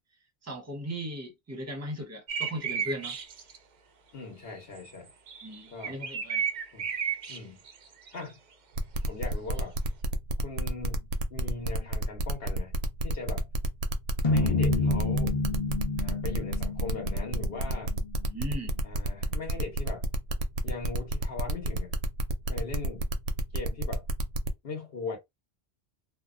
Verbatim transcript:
สังคมที่อยู่ด้วยกันมากที่สุดก็คงจะเป็นเพื่อนเนาะอืมใช่ใช่ใช่ก็อันนี้ผมเห็นด้วยอืมอ่ะผมอยากรู้ว่าแบบคุณมีแนวทางการป้องกันไหมที่จะแบบไม่ให้เด็กเขาไปอยู่ในสังคมแบบนั้นหรือว่าไม่ให้เด็กที่แบบยังวุฒิภาวะไม่ถึงไปเล่นเกมที่แบบไม่ควร